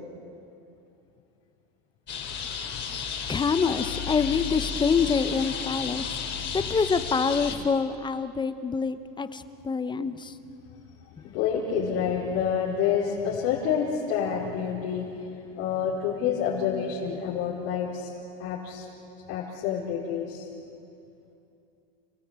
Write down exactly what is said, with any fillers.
Camus, I read The Stranger in Paris. It was a powerful, albeit bleak experience. Blake is right. Uh, there's a certain sad beauty uh, to his observation about life's abs- absurdities.